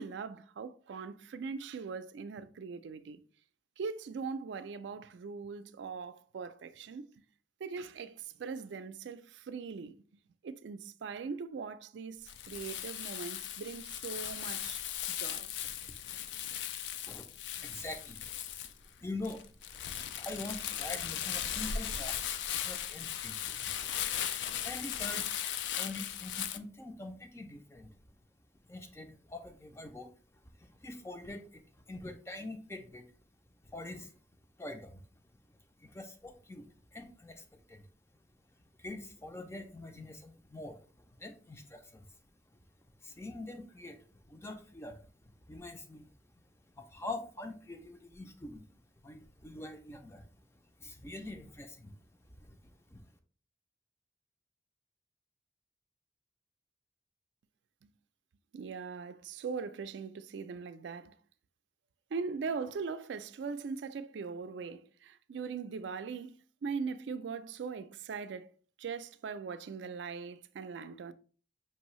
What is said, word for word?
loved how confident she was in her creativity. Kids don't worry about rules of perfection, they just express themselves freely. It's inspiring to watch these creative moments bring so much joy. Exactly. You know, I once tried making a simple craft with my friend's kids, and we turned, turned it into something completely different. Instead of a paper boat, he folded it into a tiny pet bed for his toy dog. It was so cute and unexpected. Kids follow their imagination more than instructions. Seeing them create without fear reminds me of how fun creativity used to be when we were younger. It's really refreshing. Yeah, it's so refreshing to see them like that. And they also love festivals in such a pure way. During Diwali, my nephew got so excited just by watching the lights and lantern.